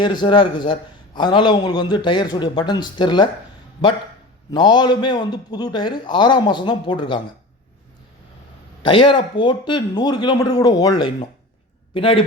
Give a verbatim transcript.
சேர் சேராக இருக்குது சார். அதனால் உங்களுக்கு வந்து டயர்ஸுடைய பட்டன்ஸ் தெரில. பட் நாலுமே வந்து புது டயரு ஆறாம் மாதம் தான் போட்டிருக்காங்க. டயரை போட்டு நூறு கிலோமீட்டர் கூட ஓடல இன்னும். பின்னாடி